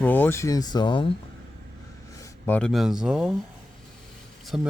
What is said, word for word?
로 시인성 마르면서 선명